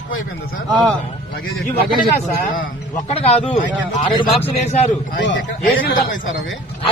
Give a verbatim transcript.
ఒక్కటి కాదు సార్, ఒక్కటి కాదు, ఆరేడు బాక్సులు వేశారు.